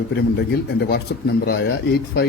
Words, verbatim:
താല്പര്യമുണ്ടെങ്കിൽ എൻ്റെ വാട്സപ്പ് നമ്പറായ എയ്റ്റ് ഫൈവ്